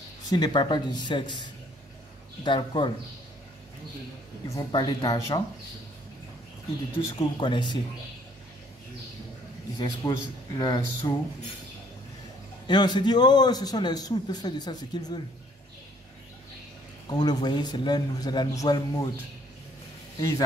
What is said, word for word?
Si ne parlent pas de sexe, d'alcool, ils vont parler d'argent et de tout ce que vous connaissez. Ils exposent leurs sous. Et on se dit, oh, ce sont les sous, ils peuvent faire de ça ce qu'ils veulent. Comme vous le voyez, c'est la nouvelle mode. Et ils